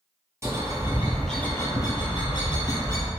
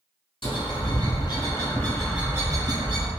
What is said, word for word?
(no speech)